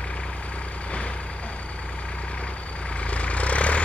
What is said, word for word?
(no speech)